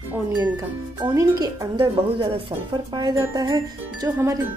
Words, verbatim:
Onion का। Onion के अंदर बहुत ज़्यादा सल्फर पाया जाता है जो हमारी